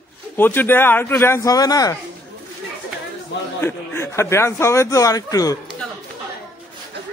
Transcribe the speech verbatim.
প্রচুর আর একটু ড্যান্স হবে না? ড্যান্স হবে তো আর একটু।